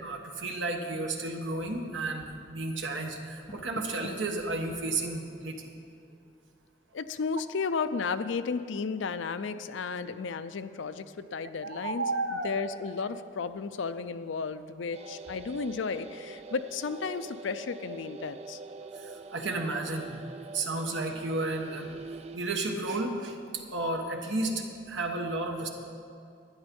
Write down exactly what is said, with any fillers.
uh, to feel like you are still growing and being challenged. What kind of challenges are you facing lately? It's mostly about navigating team dynamics and managing projects with tight deadlines. There's a lot of problem solving involved, which I do enjoy, but sometimes the pressure can be intense. I can imagine. It sounds like you are in a leadership role, or at least have a lot of